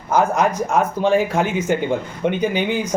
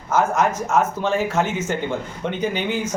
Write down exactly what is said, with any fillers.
आज आज आज तुम्हाला हे खाली दिसतंय टेबल, पण इथे नेहमी